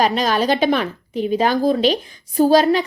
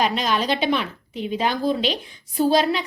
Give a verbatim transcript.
ഭരണകാലഘട്ടമാണ്. തിരുവിതാംകൂറിന്റെ സുവർണ